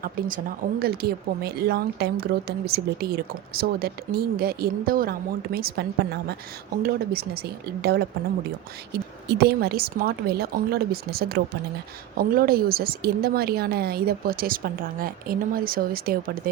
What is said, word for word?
அப்படின்னு சொன்னால் உங்களுக்கு எப்போவுமே long time growth and visibility இருக்கும். ஸோ தட் நீங்கள் எந்த ஒரு அமௌண்ட்டுமே ஸ்பெண்ட் பண்ணாமல் உங்களோட பிஸ்னஸையும் டெவலப் பண்ண முடியும். இது இதே மாதிரி ஸ்மார்ட் வேல உங்களோட பிஸ்னஸை க்ரோ பண்ணுங்கள். உங்களோட யூசர்ஸ் எந்த மாதிரியான இதை பர்ச்சேஸ் பண்ணுறாங்க, என்ன மாதிரி சர்வீஸ் தேவைப்படுது,